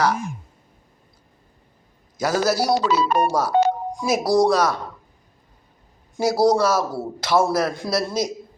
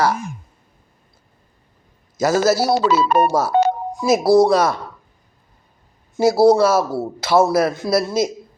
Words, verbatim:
ရာဇသတ်ကြီးဥပဒေပုံမှနှစ်ကိုးငါနှစ်ကိုးငါကိုထောင်ဒဏ်နှစ်နှစ်